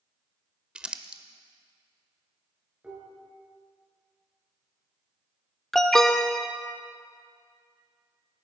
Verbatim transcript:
(no speech)